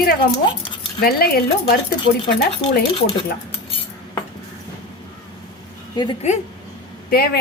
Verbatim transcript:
சீரகமும் வெள்ளை எள்ளும் வறுத்து பொடி பண்ண தூளையும் போட்டுக்கலாம். இதுக்கு தேவை